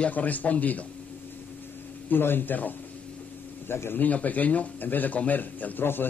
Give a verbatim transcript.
había correspondido y lo enterró. Ya que el niño pequeño, en vez de comer el trozo de